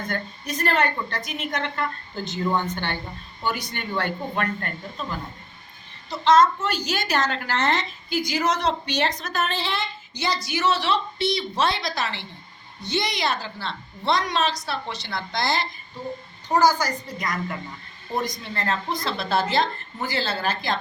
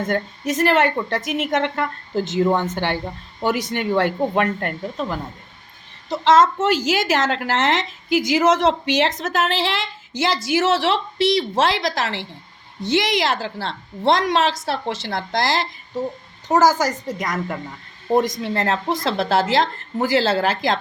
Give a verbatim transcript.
Answer है। इसने Y को टच ही नहीं कर रखा तो जीरो आंसर आएगा, और इसने भी वाई को वन टाइम कर तो बना देगा। तो आपको ये ध्यान रखना है कि जीरो जो पी एक्स बताने हैं या जीरो जो पी वाई बताने हैं, ये याद रखना। वन मार्क्स का क्वेश्चन आता है तो थोड़ा सा इस पर ध्यान करना, और इसमें मैंने आपको सब बता दिया। मुझे लग रहा है कि आप